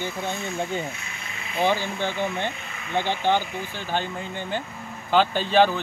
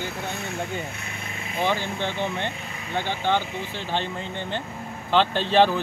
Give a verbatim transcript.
देख रहे हैं ये लगे हैं और इन बैगों में लगातार दो से ढाई महीने में खाद तैयार हो